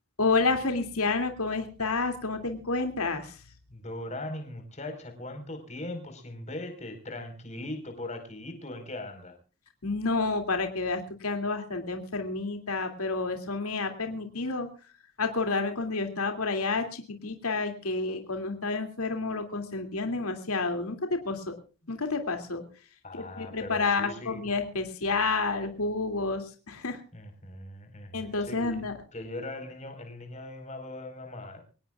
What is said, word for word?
Hola Feliciano, ¿cómo estás? ¿Cómo te encuentras? Dorani, muchacha, ¿cuánto tiempo sin verte? Tranquilito por aquí. ¿Y tú en qué andas? No, para que veas tú que ando bastante enfermita, pero eso me ha permitido acordarme cuando yo estaba por allá chiquitica y que cuando estaba enfermo lo consentían demasiado. Nunca te pasó, nunca te pasó que te Ah, pero sí, preparaban sí. comida especial, jugos. Ujú, ujú. Entonces Sí, anda, que yo era el niño, el niño mimado de mi mamá.